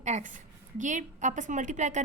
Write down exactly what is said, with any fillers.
x, ये आपस में मल्टीप्लाई कर